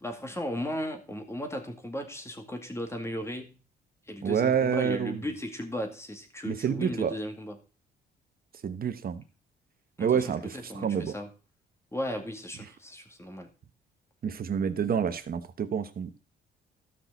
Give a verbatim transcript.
Bah franchement, au moins, au, au moins t'as ton combat, tu sais sur quoi tu dois t'améliorer. Et le deuxième combat, le, Ouais, le but c'est que tu le battes, c'est c'est que mais tu, c'est tu le win but le là. deuxième combat. C'est le but là. Mais Ok, ouais, c'est un peu ok, comment frustrant, tu mais fais bon. ça? Ouais, oui, c'est sûr, c'est sûr, c'est normal. Il faut que je me mette dedans là, je fais n'importe quoi en ce moment.